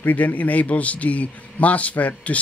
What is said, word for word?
then enables the MOSFET to